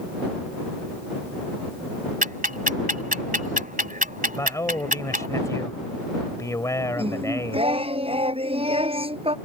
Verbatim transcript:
But oh, be aware of the day.